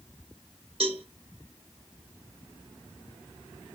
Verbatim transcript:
(no speech)